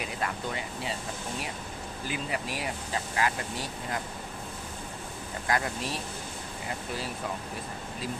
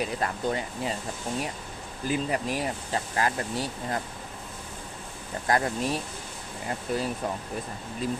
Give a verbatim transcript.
ไอ้สามตัวเนี่ยเนี่ยครับตรงเนี้ยริมแถบนี้จับการ์ดแบบนี้นะครับจับการ์ดแบบนี้นะครับตัวหนึ่งสองตัวสามริม